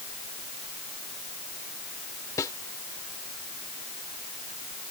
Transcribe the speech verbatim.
(no speech)